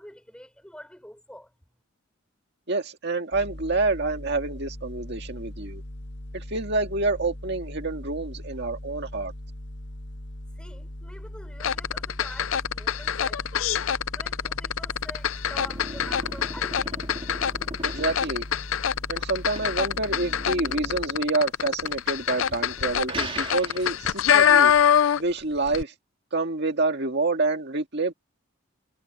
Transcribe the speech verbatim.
we regret and what we hope for. Yes, and I'm glad I'm having this conversation with you. It feels like we are opening hidden rooms in our own hearts. See, maybe the realness of the past is hope inside when two people sit, talk, remember, and dream. Exactly. And sometimes I wonder if the reasons we are fascinated by time travel is because we secretly Yellow. wish life come with a reward and replay